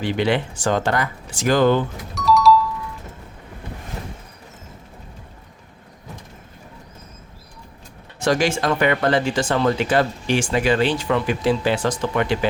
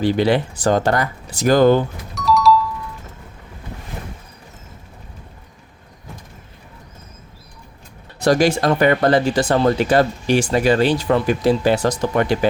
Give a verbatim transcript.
bibili. So tara, let's go. So guys, ang fare pala dito sa multicab is nag-range from fifteen pesos to forty pesos.